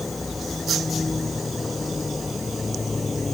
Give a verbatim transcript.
(no speech)